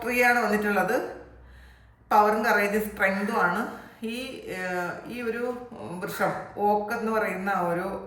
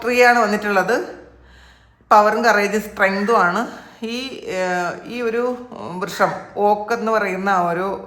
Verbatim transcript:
ട്രീയാണ് വന്നിട്ടുള്ളത്. പവറും കറേജും സ്ട്രെങ്തും ആണ് ഈ ഈ ഒരു വൃക്ഷം. ഓക്ക് എന്ന് പറയുന്ന ഒരു